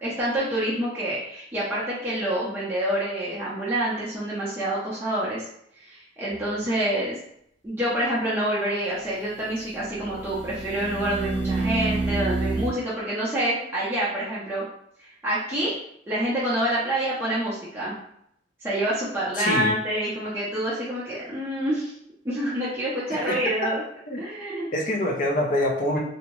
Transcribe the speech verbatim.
Es tanto el turismo que y aparte que los vendedores ambulantes son demasiado acosadores. Entonces, yo, por ejemplo, no volvería, o sea, yo también soy así como tú, prefiero un lugar donde hay mucha gente, donde hay música, porque no sé, allá, por ejemplo, aquí la gente cuando va a la playa pone música, o sea, lleva su Sí, parlante y como que tú así como que, mm, no quiero escuchar ruido. es que es lo que es una playa pública.